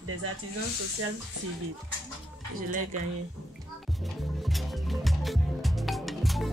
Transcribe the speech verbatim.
des artisans sociaux civils. Je l'ai gagné.